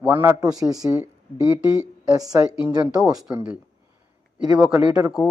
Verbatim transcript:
One not two CC DTSi ఇంజన్తో వస్తుంది. ఇది ఒక లీటర్కు